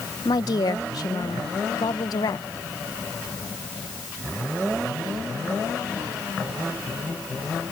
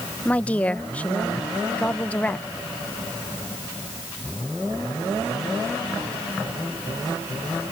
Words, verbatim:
My dear, she murmured, God will direct.